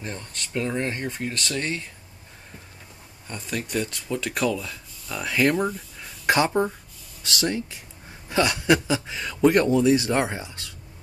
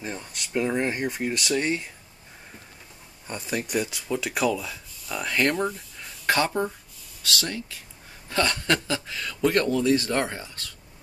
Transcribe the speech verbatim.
Now, spin around here for you to see. I think that's what they call a, a hammered copper sink. We got one of these at our house.